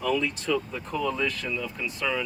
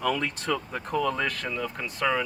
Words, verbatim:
only took the coalition of concerned